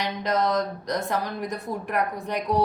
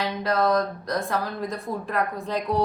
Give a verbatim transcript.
And uh, someone with a food truck was like, oh,